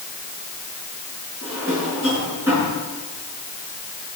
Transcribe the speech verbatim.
(no speech)